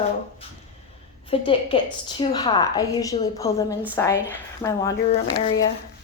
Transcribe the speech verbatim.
So if it gets too hot, I usually pull them inside my laundry room area